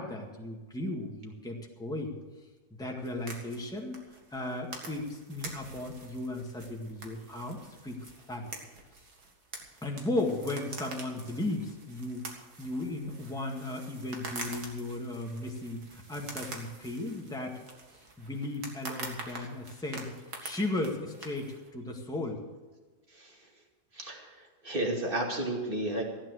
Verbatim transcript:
that, you grew, you kept going. That realization uh, creeps me upon you, and suddenly your arms fix that. And whoa, when someone believes you, you in one uh, event during your uh, messy, uncertain phase, that belief alone can uh, send shivers straight to the soul. Yes, absolutely.